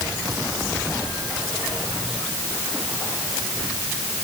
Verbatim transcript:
(no speech)